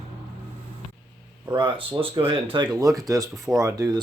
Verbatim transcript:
All right, so let's go ahead and take a look at this before I do this